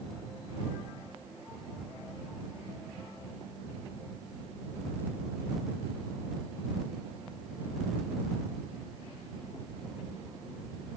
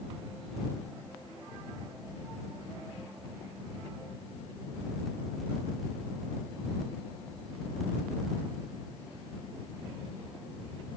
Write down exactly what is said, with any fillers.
(no speech)